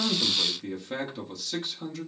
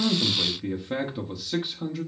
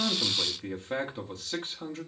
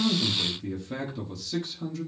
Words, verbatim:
contemplate the effect of a six hundred